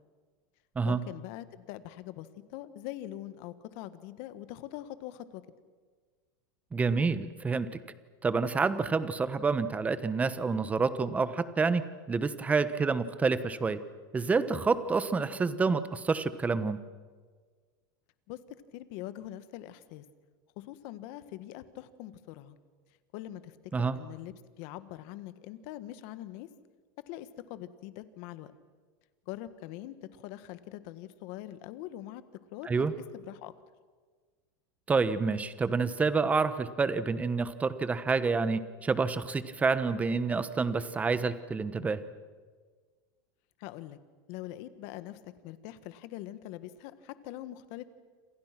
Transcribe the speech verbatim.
أها. ممكن بقى تبدأ بحاجة بسيطة زي لون أو قطعة جديدة وتاخدها خطوة خطوة كده. جميل، فهمتِك. طَب أنا ساعات باخاف بصراحة بقى من تعليقات الناس أو نظراتهم أو حتى يعني لبست حاجة كده مختلفة شوية، إزاي أتخطى أصلًا الإحساس ده وما أتأثّرش بكلامهم؟ بص كتير بيواجهوا نفس الإحساس، خصوصا بقى في بيئة بتحكم بسرعة. كل ما تفتكر إن أها. اللبس بيعبر عنك أنت مش عن الناس، هتلاقي الثقة بتزيدك مع الوقت. جرب كمان تدخل دخل كده تغيير صغير الأول، ومع التكرار أيوه. هتحس براحة أكتر. طيب ماشي. طَب أنا إزاي بقى أعرف الفرق بين إني أختار كده حاجة يعني شبه شخصيتي فعلًا وبين إني أصلًا بس عايز ألفت الانتباه؟ هقولك، لو لقيت بقى نفسك مرتاح في الحاجة اللي انت لابسها حتى لو مختلفة،